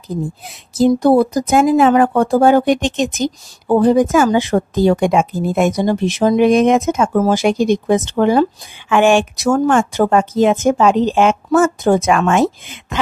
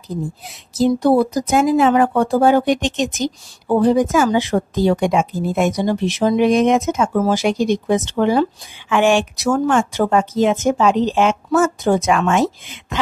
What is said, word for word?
ডাকিনি, কিন্তু ও তো জানে না আমরা কতবার ওকে ডেকেছি। ও ভেবেছে আমরা সত্যিই ওকে ডাকিনি, তাই জন্য ভীষণ রেগে গেছে। ঠাকুরমশাইকে রিকোয়েস্ট করলাম, আর একজন মাত্র বাকি আছে, বাড়ির একমাত্র জামাই।